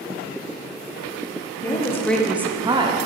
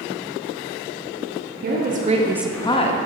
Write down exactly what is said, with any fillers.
Yeah, it's great. It's hot.